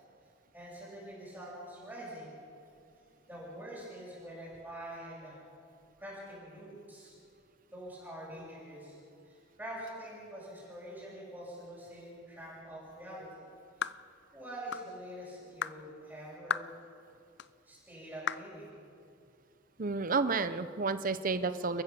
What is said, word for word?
and suddenly the sun was rising. The worst is when I find crafting groups. Those are dangerous. Crafting was historically false hallucinating trap of reality. What is the latest you ever stayed up reading? Mm, oh man, once I stayed up so late.